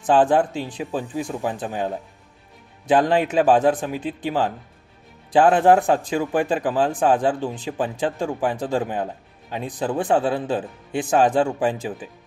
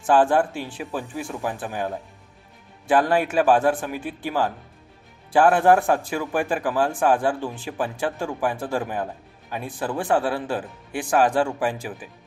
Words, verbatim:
सहा हजार तीनशे पंचवीस रुपयांचा मिळाला आहे। जालना इथल्या बाजार समितीत किमान चार हजार सातशे रुपये तर कमाल सहा हजार दोनशे पंच्याहत्तर रुपयांचा दर मिळाला आणि सर्वसाधारण दर हे सहा हजार रुपयांचे होते।